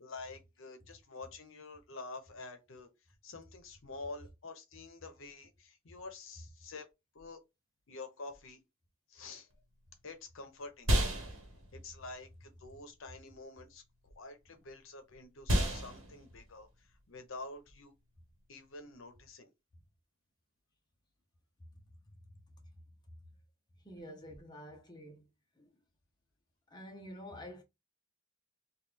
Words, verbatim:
like uh, just watching you laugh at uh, something small or seeing the way you are sip uh, your coffee. It's comforting. It's like those tiny moments quietly builds up into something bigger without you even noticing. Yes, exactly. And you know, I